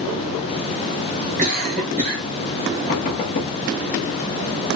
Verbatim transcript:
(no speech)